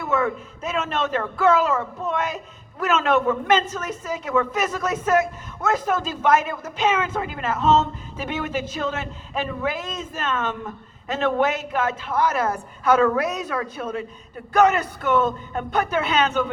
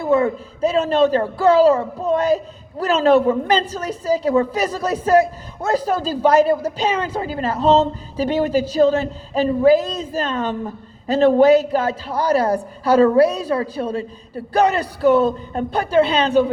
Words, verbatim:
We're, they don't know they're a girl or a boy. We don't know if we're mentally sick, if we're physically sick. We're so divided. The parents aren't even at home to be with the children and raise them in the way God taught us how to raise our children, to go to school and put their hands over